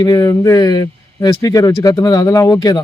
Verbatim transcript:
இது வந்து ஸ்பீக்கர் வச்சு கத்துனது அதெல்லாம் ஓகே தான்.